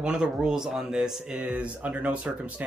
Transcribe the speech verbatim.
One of the rules on this is under no circumstance